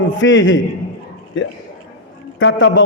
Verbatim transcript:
fihi kataba